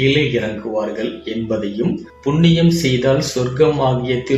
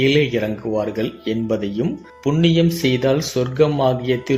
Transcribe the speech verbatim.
கீழே இறங்குவார்கள் என்பதையும், புண்ணியம் செய்தால் சொர்க்கமாகிய திரு